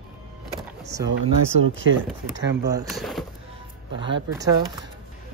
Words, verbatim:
So a nice little kit for ten bucks. The Hyper Tough.